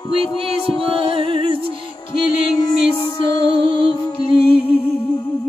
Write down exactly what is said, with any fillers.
with his words killing me softly.